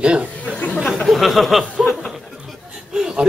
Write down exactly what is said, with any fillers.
ね。あれ